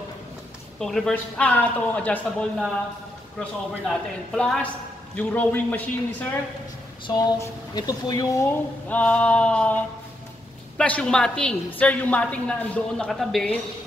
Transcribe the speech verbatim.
Itong reverse, ah, itong adjustable na crossover natin. Plus, yung rowing machine ni sir. So, ito po yung, uh, plus yung matting. Sir, yung matting na andoon nakatabi,